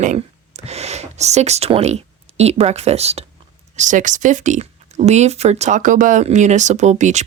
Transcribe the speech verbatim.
six twenty, eat breakfast. six fifty, leave for Tacubaya Municipal Beach